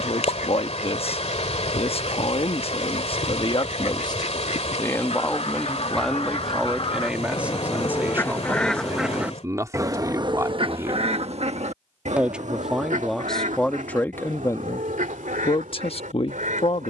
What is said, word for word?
to exploit this, this coincidence to the utmost. The involvement blandly followed in a massive sensational conversation. Nothing to you, Blackwood. Edge of the flying blocks spotted Drake and Ventnor, grotesquely froggy.